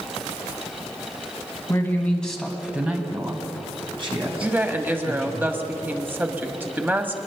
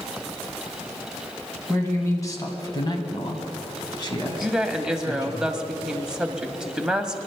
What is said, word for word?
Where do you mean to stop for the night, Noah? She asked. Judah and Israel thus became subject to Damascus.